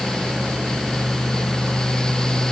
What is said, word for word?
(no speech)